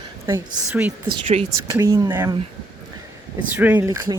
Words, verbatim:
They sweep the streets, clean them. It's really clean.